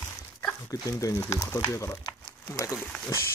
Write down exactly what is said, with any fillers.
開けてみたいんですけど、片手だから。うまいこと。よし。